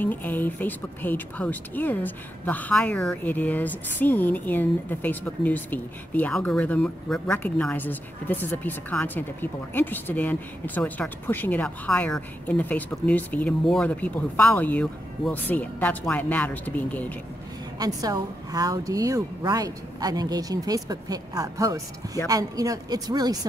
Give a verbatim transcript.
a Facebook page post is, the higher it is seen in the Facebook newsfeed. The algorithm re recognizes that this is a piece of content that people are interested in, and so it starts pushing it up higher in the Facebook newsfeed, and more of the people who follow you will see it. That's why it matters to be engaging. And so how do you write an engaging Facebook uh, post? Yep. And you know, it's really simple.